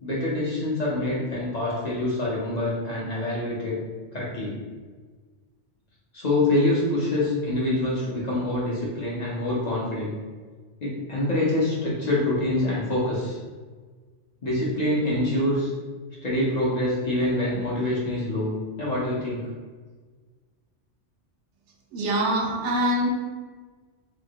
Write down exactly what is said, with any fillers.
Better decisions are made when past failures are remembered and evaluated correctly. So failures pushes individuals to become more disciplined and more confident. It encourages structured routines and focus. Discipline ensures steady progress even when motivation is low. Yeah, what do you think? Yeah, and